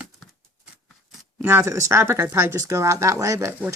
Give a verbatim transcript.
Now if it was fabric, I'd probably just go out that way, but we're